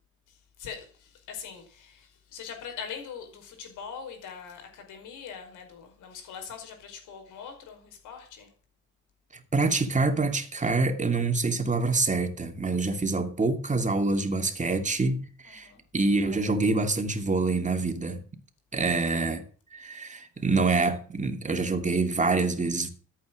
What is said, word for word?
Cê, assim, você já, além do, do futebol e da academia, né, do, da musculação, você já praticou algum outro esporte? Praticar, praticar, eu não sei se é a palavra certa, mas eu já fiz al- poucas aulas de basquete Uhum. e eu já joguei bastante vôlei na vida. É, não é, eu já joguei várias vezes,